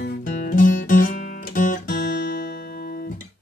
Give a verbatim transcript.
(no speech)